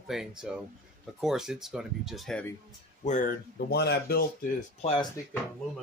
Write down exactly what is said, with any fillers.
thing. So, of course, it's going to be just heavy. Where the one I built is plastic and aluminum.